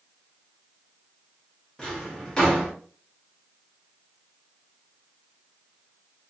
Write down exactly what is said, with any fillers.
(no speech)